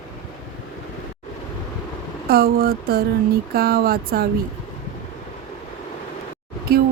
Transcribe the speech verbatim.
अवतरणिका वाचावी. किंवा